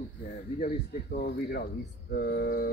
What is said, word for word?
Videli ste, kto vyhral list